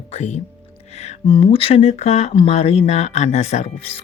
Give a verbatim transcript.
мученика Марина Аназаровського.